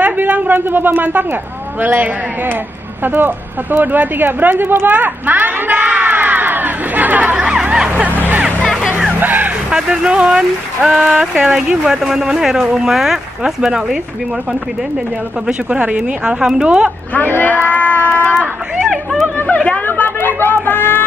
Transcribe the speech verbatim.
Saya bilang bronze boba mantap nggak? Boleh. Oke. Satu, satu, dua, tiga. Bronze boba mantap. Hatur nuhun. Uh, sekali lagi buat teman-teman Khairul Umma, last but not least, be more confident dan jangan lupa bersyukur hari ini. Alhamdulillah. Alhamdulillah. Jangan lupa beli boba.